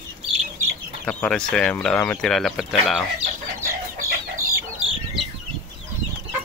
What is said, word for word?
Esta parece hembra, déjame tirarla para este lado.